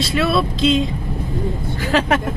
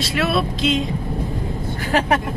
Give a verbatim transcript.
Шлюпки.